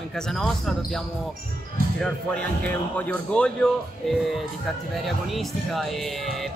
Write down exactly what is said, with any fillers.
In casa nostra dobbiamo tirar fuori anche un po' di orgoglio e di cattiveria agonistica e